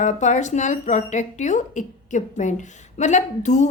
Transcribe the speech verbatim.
personal protective equipment, मतलब धूप